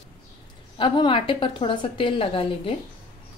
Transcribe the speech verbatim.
अब हम आटे पर थोड़ा सा तेल लगा लेंगे